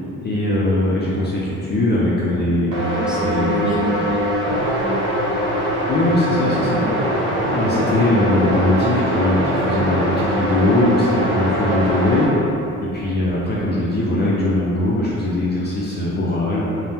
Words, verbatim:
Et heu, j'ai commencé YouTube avec, heu, des Ouais, c'est des des vidéos. Oui, oui, c'est ça, c'est ça. Et c'était, heu, bah, Mehdi qui était qui faisait des petites vidéos, donc c'était pour le fun de rigoler. Et puis, heu, après, comme je l'ai dit, voilà, une journée en cours, bah, je faisais des exercices, heu, oraux.